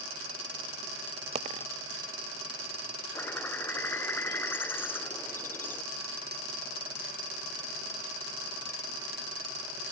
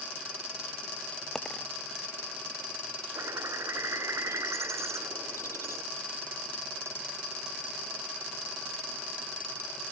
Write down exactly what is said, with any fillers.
(no speech)